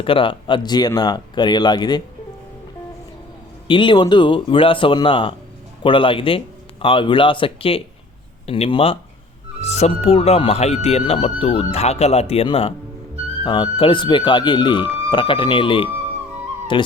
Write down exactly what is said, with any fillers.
ಅರ್ಜಿಯನ್ನು ಕರೆಯಲಾಗಿದೆ. ಇಲ್ಲಿ ಒಂದು ವಿಳಾಸವನ್ನು ಕೊಡಲಾಗಿದೆ. ಆ ವಿಳಾಸಕ್ಕೆ ನಿಮ್ಮ ಸಂಪೂರ್ಣ ಮಾಹಿತಿಯನ್ನು ಮತ್ತು ದಾಖಲಾತಿಯನ್ನು ಕಳಿಸಬೇಕಾಗಿ ಇಲ್ಲಿ ಪ್ರಕಟಣೆಯಲ್ಲಿ